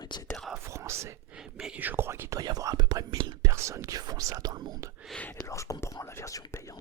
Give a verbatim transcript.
et cetera français. Mais je crois qu'il doit y avoir à peu près mille personnes qui font ça dans le monde. Et lorsqu'on prend la version payante,